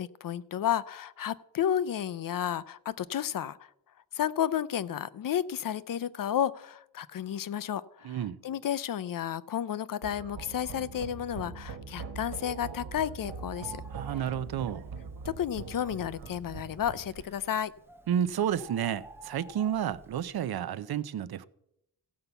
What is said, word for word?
べきポイントは、発表源や、あと著者、参考文献が明記されているかを確認しましょう。うん。リミテーションや今後の課題も記載されているものは客観性が高い傾向です。ああ、なるほど。特に興味のあるテーマがあれば教えてください。うん、そうですね。最近はロシアやアルゼンチンのデフ